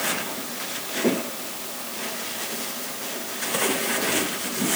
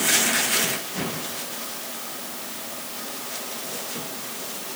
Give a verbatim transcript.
(no speech)